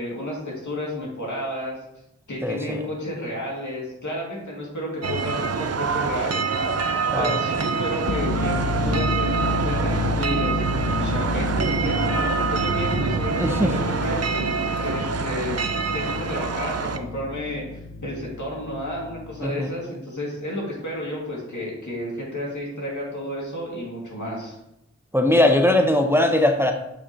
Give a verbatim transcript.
unas texturas mejoradas, que Sí, tienen sí. coches reales. Claramente no espero que pongan los coches reales, ¿no? Pero Claro. sí espero que, que en futuras generaciones tú digas, o sea, esto y esto es lo que yo estoy seguro que vale la pena este, tenerlo de la casa, comprarme ese torno, ¿ah? Una cosa de Ujú. esas. Entonces, es lo que espero yo, pues, que, que el G T A seis traiga todo eso y mucho más. Pues mira, yo creo que tengo buenas noticias para